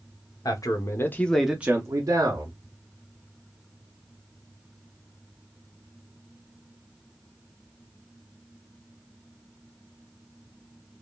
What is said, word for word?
After a minute he laid it gently down.